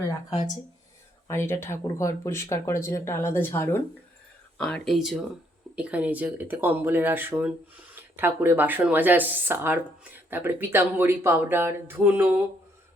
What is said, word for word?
রাখা আছে। আর এটা ঠাকুর ঘর পরিষ্কার করার জন্য একটা আলাদা ঝাড়ন। আর এই যে এখানে এই যে এতে কম্বলের আসন, ঠাকুরের বাসন মাজার সার্ফ, তারপরে পিতাম্বরী পাউডার, ধুনো,